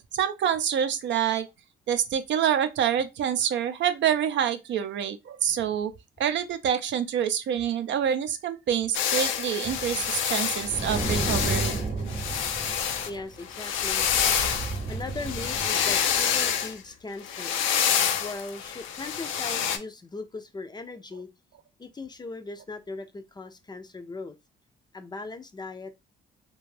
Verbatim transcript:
Some cancers like testicular or thyroid cancer have very high cure rate, so early detection through screening and awareness campaigns greatly increases chances of recovery. Yes, exactly. Another myth is that sugar breeds cancer. While su- cancer cells use glucose for energy, eating sugar does not directly cause cancer growth. A balanced diet